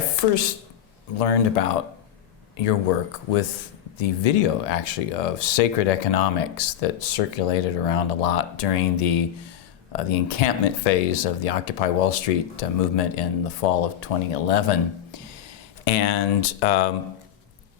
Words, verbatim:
I first learned about your work with the video, actually, of Sacred Economics that circulated around a lot during the, uh, the encampment phase of the Occupy Wall Street uh, movement in the fall of twenty eleven. And um,